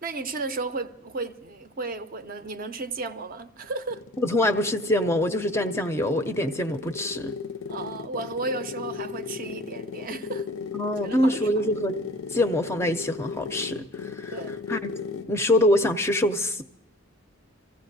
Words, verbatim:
那你吃的时候会会会会能你能吃芥末吗？我从来不吃芥末，我就是蘸酱油，我一点芥末不吃。哦，我我有时候还会吃一点点，觉哦，他们得好爽。说就是和芥末放在一起很好吃。对，哎，你说的我想吃寿司。